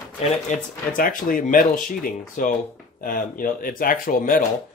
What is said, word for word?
and it, it's it's actually metal sheeting. So um, you know, it's actual metal.